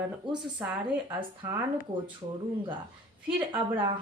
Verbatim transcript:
उस सारे स्थान को छोड़ूंगा। फिर अब्राहम